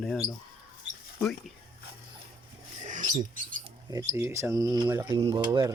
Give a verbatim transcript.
Ayan, no? Uy! Ito yung isang malaking bower.